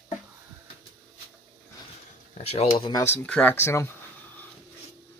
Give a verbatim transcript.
Actually, all of them have some cracks in them.